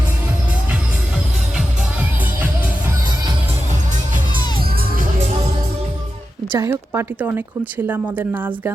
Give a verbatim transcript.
যাই হোক, পার্টিতে অনেকক্ষণ ছিলাম, ওদের নাচ গান